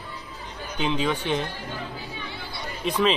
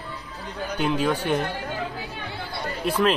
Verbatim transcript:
तीन दिवसीय है। इसमें